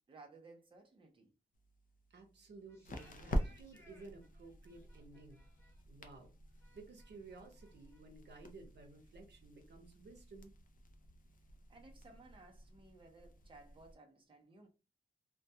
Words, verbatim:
rather than certainty. Absolutely. Gratitude is an appropriate ending. Wow. Because curiosity, when guided by reflection, becomes wisdom. And if someone asked me whether chatbots understand humor,